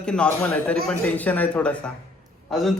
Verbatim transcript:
की नॉर्मल आहे, तरी पण टेन्शन आहे थोडासा. अजून